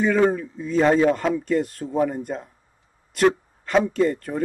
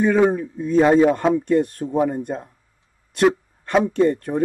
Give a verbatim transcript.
우리를 위하여 함께 수고하는 자, 즉 함께 조력